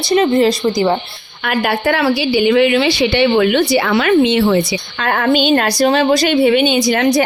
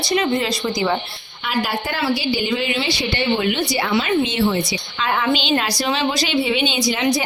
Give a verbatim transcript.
ছিল বৃহস্পতিবার। আর ডাক্তার আমাকে ডেলিভারি রুমে সেটাই বলল যে আমার মেয়ে হয়েছে। আর আমি নার্সিংহোমে বসেই ভেবে নিয়েছিলাম যে